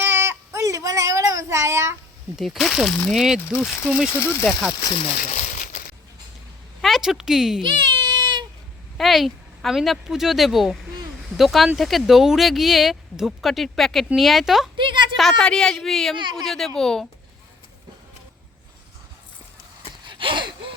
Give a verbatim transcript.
দেখেছো মেয়ে দুষ্টুমি শুধু দেখাচ্ছে না। হ্যাঁ ছুটকি, এই আমি না পুজো দেব, দোকান থেকে দৌড়ে গিয়ে ধূপকাঠির প্যাকেট নিয়ে আয় তো। ঠিক আছে, তাড়াতাড়ি আসবি, আমি পুজো দেব।